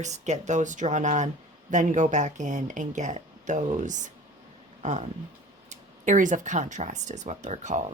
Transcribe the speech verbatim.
first get those drawn on, then go back in and get those um, areas of contrast is what they're called.